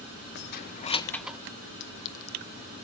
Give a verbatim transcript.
(no speech)